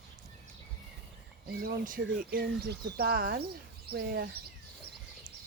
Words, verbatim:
and on to the end of the barn where